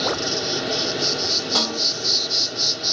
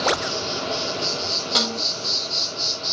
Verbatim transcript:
(no speech)